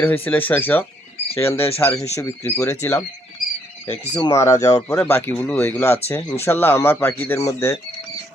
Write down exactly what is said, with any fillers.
হয়েছিল ছয়শো, সেখান থেকে সাড়ে ছয়শো বিক্রি করেছিলাম। কিছু মারা যাওয়ার পরে বাকিগুলো এইগুলো আছে। ইনশাল্লাহ আমার পাখিদের মধ্যে